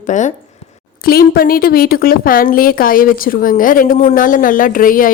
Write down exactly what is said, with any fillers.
இப்போ க்ளீன் பண்ணிவிட்டு வீட்டுக்குள்ளே ஃபேன்லேயே காய வச்சுருவேங்க. ரெண்டு மூணு நாளில் நல்லா ட்ரை ஆகி